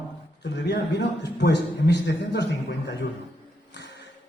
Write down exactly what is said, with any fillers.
Tordera vino después, en mil setecientos cincuenta y uno.